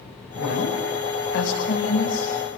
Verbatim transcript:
As queens,